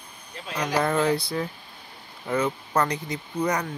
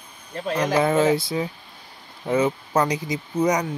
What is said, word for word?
আন্ধাৰ হৈছে আৰু পানীখিনি পুৰা